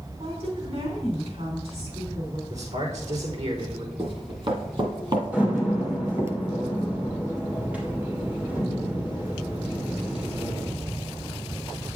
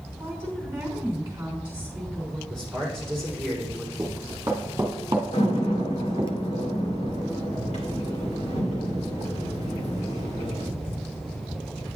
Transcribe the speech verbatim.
Why didn't Marion come to speak over? The sparks disappeared and he would fall.